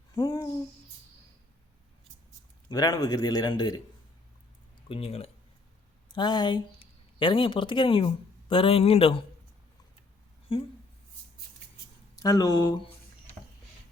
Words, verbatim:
ഇവരാണ് വികൃതികൾ രണ്ടുപേര് കുഞ്ഞുങ്ങൾ. ഹായ്, ഇറങ്ങിയോ? പുറത്തേക്ക് ഇറങ്ങിയോ? വേറെ ഇനിയുണ്ടോ? ഹലോ.